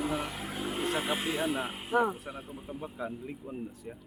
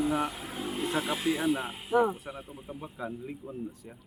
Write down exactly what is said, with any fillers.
nga isa kapian na oh. Sa nato magtambakan ligon na siya.